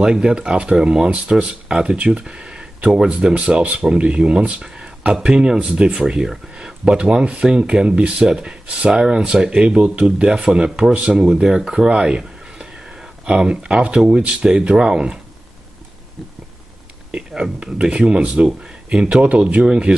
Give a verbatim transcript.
like that after a monstrous attitude towards themselves from the humans? Opinions differ here, but one thing can be said: sirens are able to deafen a person with their cry, um, after which they drown. The humans do. In total, during his